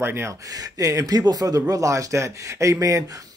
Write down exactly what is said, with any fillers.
right now. And people fail to realize that, amen,